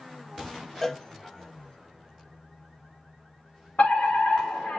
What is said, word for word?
(no speech)